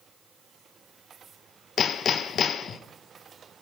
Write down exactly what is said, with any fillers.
(no speech)